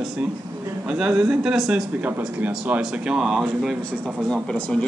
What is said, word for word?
Assim. Mas às vezes é interessante explicar para as crianças, ó, isso aqui é uma álgebra e você está fazendo uma operação de